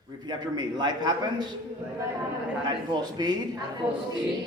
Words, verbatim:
Repeat after me. Life happens, Life happens. At full speed. At full speed.